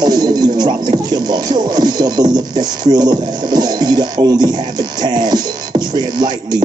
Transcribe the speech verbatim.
Drop the killer, double up that skrilla. Be the only habitat. Tread lightly.